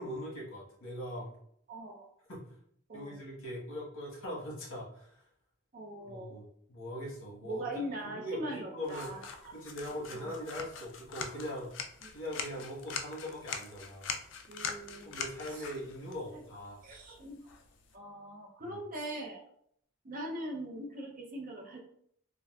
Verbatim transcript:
못 느낄 것 같아. 내가 어, 여기서 어, 이렇게 꾸역꾸역 살아봤자 어, 뭐, 뭐 하겠어. 뭐 뭐가 어차피 있나? 한국에 희망이 오는 거면 없다. 그치 내가 뭐 대단한 일 할 수도 없고 그냥 그냥 그냥 먹고 사는 것밖에 안 되잖아. 음, 내 삶에 이유가 없다. 어, 그런데 나는 그렇게 생각을 하,